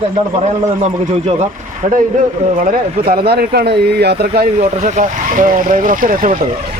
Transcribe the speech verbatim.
എന്താണ് പറയാനുള്ളതെന്ന് നമുക്ക് ചോദിച്ചു നോക്കാം. ഏട്ടാ, ഇത് വളരെ ഇപ്പോൾ തലനാരിഴക്കാണ് ഈ യാത്രക്കാരും ഈ ഓട്ടോറിക്ഷ ഡ്രൈവറൊക്കെ രക്ഷപ്പെട്ടത്.